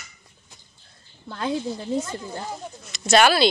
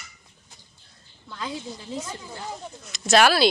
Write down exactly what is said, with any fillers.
জাল নি